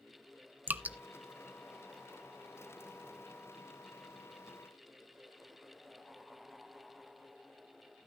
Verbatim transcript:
(no speech)